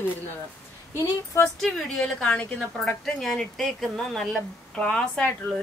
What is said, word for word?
വരുന്നത്. ഇനി ഫസ്റ്റ് വീഡിയോയിൽ കാണിക്കുന്ന പ്രൊഡക്റ്റ് ഞാൻ ഇട്ടേക്കുന്ന നല്ല ക്ലാസ് ആയിട്ടുള്ള